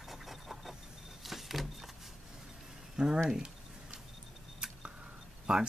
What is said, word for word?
Alrighty. Five